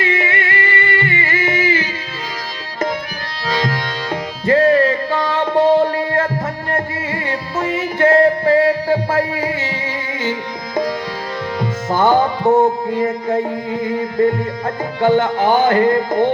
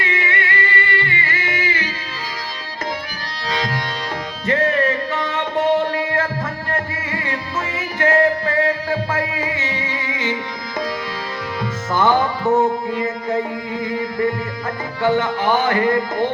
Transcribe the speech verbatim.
जेका बोली अथन जी तुझे पेट पई साथो कीअं कई दिलि अॼुकल्ह आहे